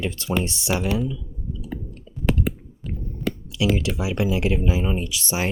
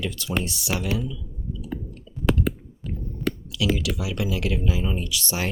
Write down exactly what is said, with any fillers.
negative twenty-seven, and you divide by negative nine on each side.